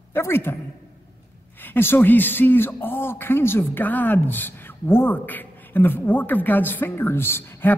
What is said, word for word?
Everything. And so he sees all kinds of God's work and the work of God's fingers happen.